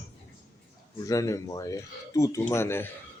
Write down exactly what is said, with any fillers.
Вже немає. Тут у мене